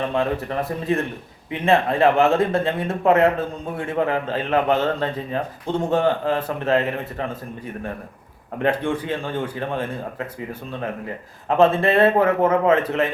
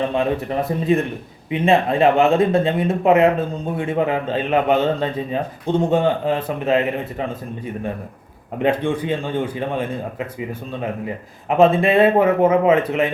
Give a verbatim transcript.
വെച്ചിട്ടാണ് സിം ചെയ്തിട്ടുണ്ട്. പിന്നെ അതിൽ അപാകത ഉണ്ട്, ഞാൻ വീണ്ടും പറയാറുണ്ട്, മുമ്പ് വീഡിയോ പറയാറുണ്ട്. അതിലുള്ള അപാകത എന്താണെന്ന് വെച്ച് കഴിഞ്ഞാൽ പുതുമുഖ സംവിധായകനെ വെച്ചിട്ടാണ് സിനിമ ചെയ്തിട്ടുണ്ടായിരുന്നത്. അഭിലാഷ് ജോഷി എന്നോ ജോഷിയുടെ മകന് അത്ര എക്സ്പീരിയൻസ് ഒന്നും ഉണ്ടായിരുന്നില്ല. അപ്പോൾ അതിൻ്റേതായ കുറേ കുറേ പാളിച്ചകൾ